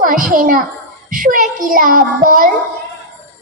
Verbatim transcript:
আসে না, শুয়ে কি লাভ বল?